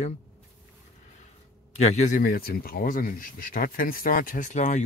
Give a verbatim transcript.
Ja, hier sehen wir jetzt den Browser, ein Startfenster, Tesla